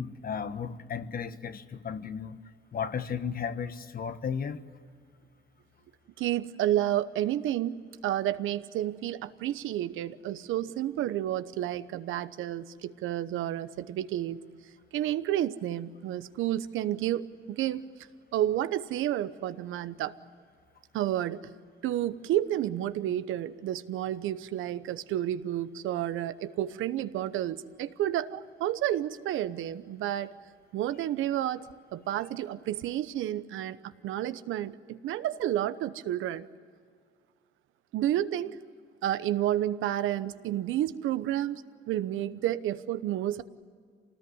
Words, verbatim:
uh, would encourage kids to continue water saving habits throughout the year? Kids love anything uh, that makes them feel appreciated. Uh, so, simple rewards like uh, badges, stickers, or uh, certificates can encourage them. Uh, schools can give give a water saver for the month uh, award to keep them motivated. The small gifts like uh, storybooks or uh, eco-friendly bottles it could uh, also inspire them. But more than rewards, a positive appreciation and acknowledgement it matters a lot to children. Do you think uh, involving parents in these programs will make the effort more